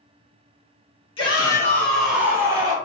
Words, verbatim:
Get up!